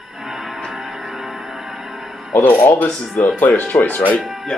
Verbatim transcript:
Although all this is the player's choice, right? Yeah.